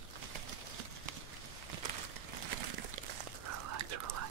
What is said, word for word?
Relax, relax.